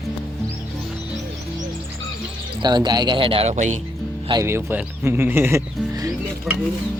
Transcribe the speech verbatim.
તમે ગાય ગાય ડાળો ભાઈ હાઈવે ઉપર